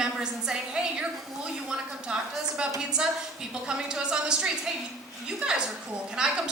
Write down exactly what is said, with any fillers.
members and saying, hey, you're cool, you want to come talk to us about pizza? People coming to us on the streets, hey, you guys are cool, can I come